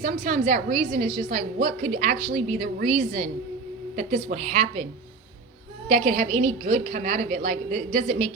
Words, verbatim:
Sometimes that reason is just like, what could actually be the reason that this would happen? That could have any good come out of it? Like, does it make